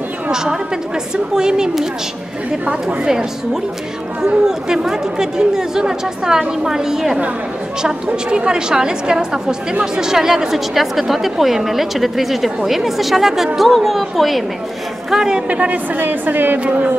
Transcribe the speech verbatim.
Ușoară pentru că sunt poeme mici de patru versuri cu tematică din zona aceasta animalieră. Și atunci fiecare și-a ales, chiar asta a fost tema, să-și aleagă să citească toate poemele, cele treizeci de poeme, să-și aleagă două poeme care, pe care să le, să le